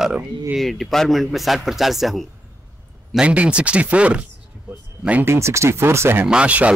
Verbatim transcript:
ये डिपार्टमेंट में साठ प्रचार से हूँ। Nineteen sixty four nineteen sixty four से हैं, माशाल्लाह।